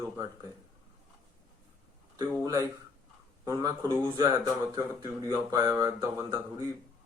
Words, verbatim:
part ਪਏ ਤੇ ਉਹ ਲਾਈਫ ਹੁਣ ਮੈਂ ਖੜੂਸ ਜਾ ਏਦਾਂ ਮੱਥੇ ਮੱਥੇ ਵੀਡੀਓ ਪਾਇਆ ਵਾ ਏਦਾਂ ਬੰਦਾ ਥੋੜੀ